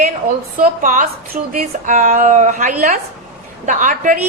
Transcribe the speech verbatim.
can also pass through this uh, hilus. The artery